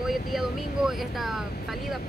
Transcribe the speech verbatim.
Hoy es día domingo, esta salida